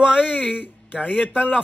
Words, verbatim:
ahí, que ahí están las